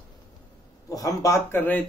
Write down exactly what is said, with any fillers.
तो हम बात कर रहे